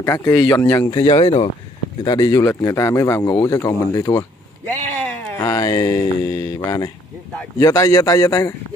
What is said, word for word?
Các cái doanh nhân thế giới rồi, người ta đi du lịch người ta mới vào ngủ chứ còn mình thì thua. Hai, ba này. Giơ tay, giơ tay, giơ tay.